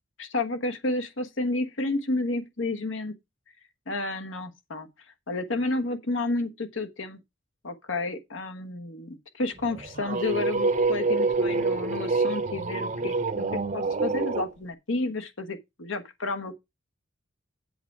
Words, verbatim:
Gostava que as coisas fossem diferentes, mas infelizmente, ah, não são. Olha, também não vou tomar muito do teu tempo, ok? Ahm, depois conversamos. Eu agora vou refletir muito bem no, no assunto e ver o que, é que- o que é que posso fazer, as alternativas, fazer, já preparar o meu